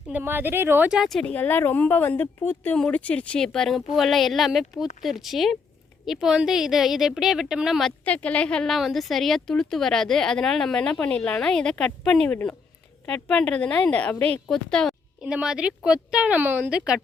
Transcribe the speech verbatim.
இந்த மாதிரி ரோஜா செடிகள்லாம் ரொம்ப வந்து பூத்து முடிச்சிருச்சு பாருங்கள், பூவெல்லாம் எல்லாமே பூத்துருச்சு. இப்போ வந்து இதை இதை எப்படியே விட்டோம்னா மற்ற கிளைகள்லாம் வந்து சரியாக துளுத்து வராது. அதனால் நம்ம என்ன பண்ணிடலான்னா இதை கட் பண்ணி விடணும். கட் பண்ணுறதுனா இந்த அப்படியே கொத்தா இந்த மாதிரி கொத்தா நம்ம வந்து கட்